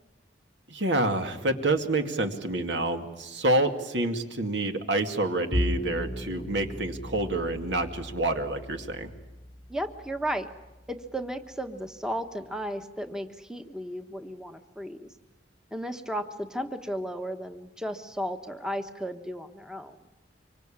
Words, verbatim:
Yeah, that does make sense to me now. Salt seems to need ice already there to make things colder and not just water, like you're saying. Yep, you're right. It's the mix of the salt and ice that makes heat leave what you want to freeze. And this drops the temperature lower than just salt or ice could do on their own.